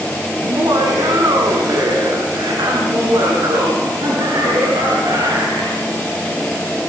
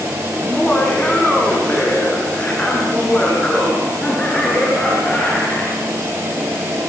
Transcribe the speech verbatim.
(no speech)